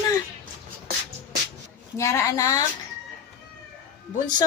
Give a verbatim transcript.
Nyara anak. Bunso.